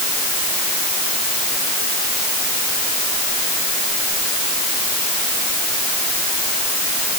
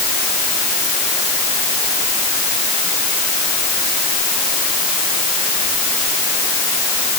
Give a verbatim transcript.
(no speech)